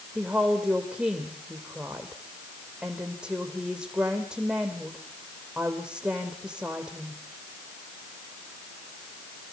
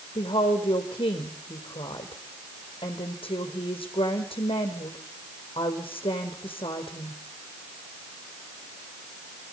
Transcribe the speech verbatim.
"Behold your king," he cried, "and until he is grown to manhood I will stand beside him."